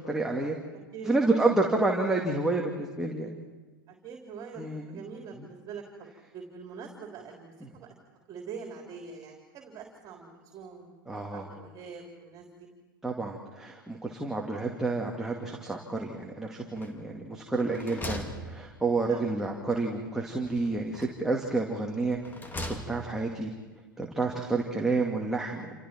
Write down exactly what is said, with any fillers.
تتريق عليَّ، وفي أكيد ناس بتقدّر طبعًا إن أنا دي هواية بالنسبة لي يعني. أكيد هواية إمم، جميلة إمم. بالنسبة لك. طب ب بالمناسبة بقى الموسيقى بقى التقليدية العادية، يعني بتحب بقى تسمع أم كلثوم، عبد آه، الوهاب والناس دي؟ طبعًا. أم كلثوم وعبد الوهاب ده عبد الوهاب ده شخص عبقري، يعني أنا باشوفه من يعني موسيقار الأجيال فعلًا. هو راجل طبعًا. عبقري، وأم كلثوم دي يعني سِت أذكى مغنية شُفتها في حياتي. كانت بتعرف تختار الكلام واللحن.